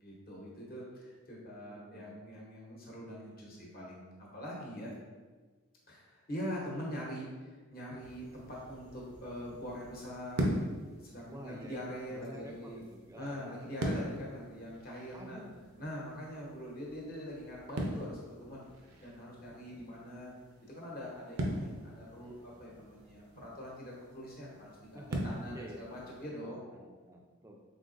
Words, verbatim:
Itu itu itu cerita yang yang yang seru dan lucu sih paling. Apalagi ya? Iya, temen nyari nyari tempat untuk, eee, buang air besar, sedang Wah, lagi iya itu diare, lagi biasanya repot tuh, nggak ah, lagi diare kan kan yang cair. Nah nah makanya Bro, dia dia dia lagi nggak enak banget tuh harus ketemu teman dan harus nyari di mana. Itu kan ada ada ininya, ada rule apa ya namanya, peraturan tidak tertulisnya, harus di kaki kanan Iya dan iya. segala macam, iya dong.